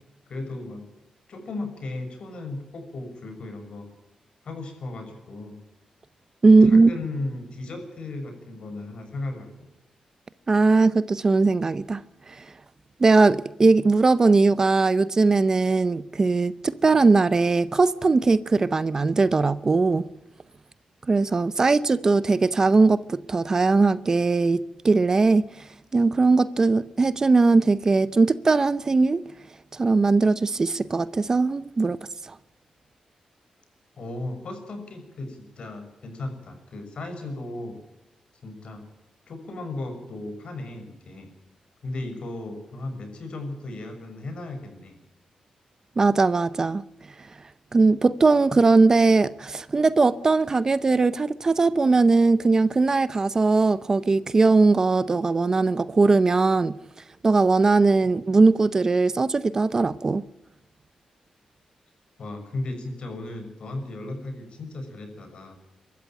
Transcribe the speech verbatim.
그래도 막 조그맣게 초는 꽂고 불고 이런 거 하고 싶어가지고 음, 작은 디저트 같은 거는 하나 사가려고. 아, 그것도 좋은 생각이다. 내가 얘기- 물어본 이유가 요즘에는 그 특별한 날에 커스텀 케이크를 많이 만들더라고. 그래서 사이즈도 되게 작은 것부터 다양하게 있길래 그냥 그런 것도 해주면 되게 좀 특별한 생일처럼 만들어줄 수 있을 것 같아서 물어봤어. 오, 커스텀 케이크 진짜 괜찮다. 그 사이즈도 진짜 조그만 것도 파네, 이게. 근데 이거 한 며칠 전부터 예약은 해놔야겠네. 맞아, 맞아. 근 보통 그런데, 근데 또 어떤 가게들을 찾, 찾아보면은 그냥 그날 가서 거기 귀여운 거 너가 원하는 거 고르면 너가 원하는 문구들을 써주기도 하더라고. 와, 근데 진짜 오늘 너한테 연락하길 진짜 잘했다, 나.